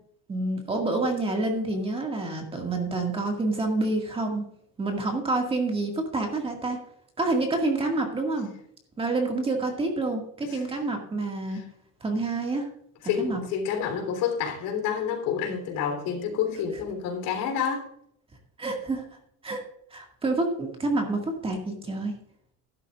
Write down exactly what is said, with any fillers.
Ừ, ủa bữa qua nhà Linh thì nhớ là tụi mình toàn coi phim zombie không? Mình không coi phim gì phức tạp hết hả ta? Có hình như có phim cá mập đúng không? Mà Linh cũng chưa coi tiếp luôn. Cái phim cá mập mà phần hai á, là cá phim mập. phim cá mập nó cũng phức tạp lắm đó, nó cũng ăn từ đầu phim tới cuối phim có một con cá đó. Phim phức cá mập mà phức tạp gì trời?